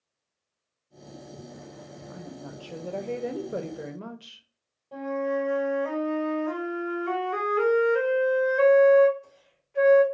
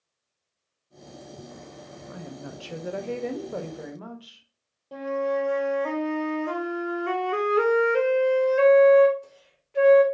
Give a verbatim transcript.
I am not sure that I hate anybody very much.